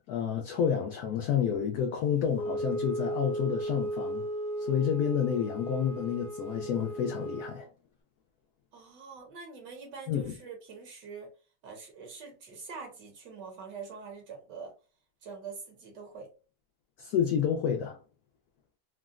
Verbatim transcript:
呃臭氧层上有一个空洞，好像就在澳洲的上方，所以这边的那个阳光的那个紫外线会非常厉害。哦，那你们一般就嗯。是平时呃是是指夏季去抹防晒霜，还是整个整个四季都会？四季都会的。